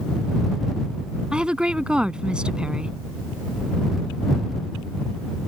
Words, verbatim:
I have a great regard for Mister Perry.